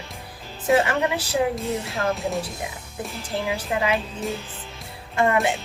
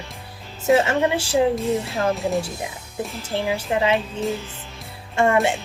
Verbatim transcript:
So I'm going to show you how I'm going to do that. The containers that I use, um,